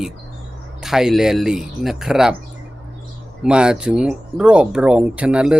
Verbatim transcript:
ไทยแลนด์ลีกนะครับมาถึงรอบรองชนะเลิศ